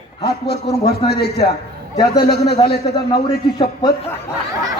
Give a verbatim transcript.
हात वर करून घोषणा द्यायच्या, ज्याचं लग्न झालंय त्याचा नवऱ्याची शपथ.